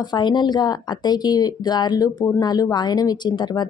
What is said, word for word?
ఫైనల్గా అత్తయ్యకి గారెలు పూర్ణాలు వాయనం ఇచ్చిన తర్వాత